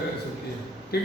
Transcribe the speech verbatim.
सकती है। ठीक है।